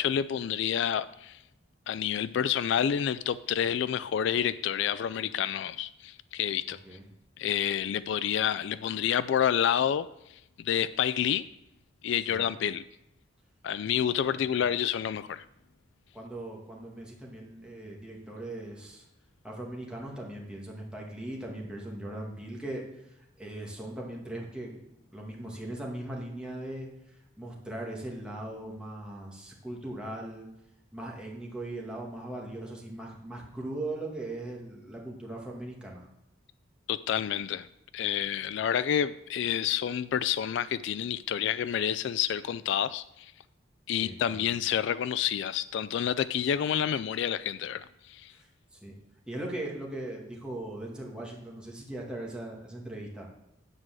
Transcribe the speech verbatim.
Yo le pondría a nivel personal en el top tres de los mejores directores afroamericanos que he visto. Eh, le, podría, le pondría por al lado de Spike Lee y de Jordan Peele. A mi gusto particular, ellos son los mejores. Cuando, cuando me decís también eh, directores afroamericanos, también pienso en Spike Lee, también pienso en Jordan Peele, que eh, son también tres que lo mismo, si en esa misma línea de mostrar ese lado más cultural, más étnico y el lado más valioso, así, más, más crudo de lo que es el- la cultura afroamericana. Totalmente. Eh, la verdad que eh, son personas que tienen historias que merecen ser contadas y Sí, también ser reconocidas, tanto en la taquilla como en la memoria de la gente, ¿verdad? sí. Y es lo que, lo que dijo Denzel Washington, no sé si llegaste a ver esa, esa entrevista.